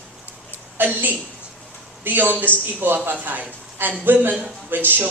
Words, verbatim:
a leap beyond this epoch of apartheid, and women will show